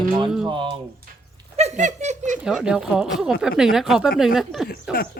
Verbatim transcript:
หมอนทองเดี๋ยวเดี๋ยวขอขอแป๊บหนึ่งนะขอแป๊บหนึ่งนะ